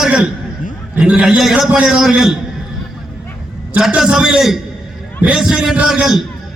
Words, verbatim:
இன்றைக்கு ஐயா எடப்பாடியார் அவர்கள் சட்டசபையிலே பேசுகின்றார்கள்.